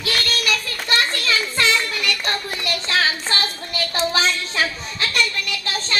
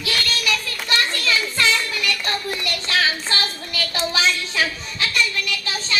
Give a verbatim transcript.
गिरी में फिर कौसी हम सास बने तो बुल्ले शाम, सास बने तो वाली शाम, अकल बने तो शाम।